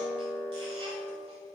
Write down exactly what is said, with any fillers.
(no speech)